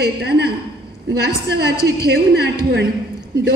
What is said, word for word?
येताना वास्तवाची ठेवून आठवण